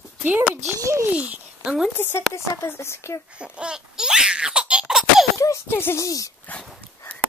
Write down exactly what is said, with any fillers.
Here, Gigi. I'm going to set this up as a secure.